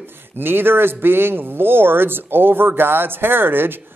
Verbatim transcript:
neither as being lords over God's heritage,